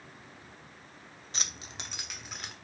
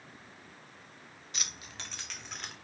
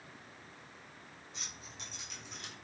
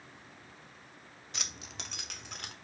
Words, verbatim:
(no speech)